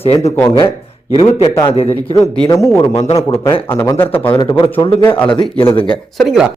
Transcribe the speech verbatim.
சேர்ந்துக்கோங்க. இருபத்தி எட்டாம் தேதி அடிக்கணும் தினமும் ஒரு மந்திரம் கொடுப்பேன். அந்த மந்திரத்தை பதினெட்டு முறை சொல்லுங்க அல்லது எழுதுங்க. சரிங்களா?